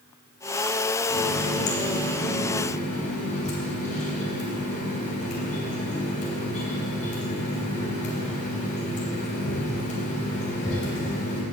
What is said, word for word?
(no speech)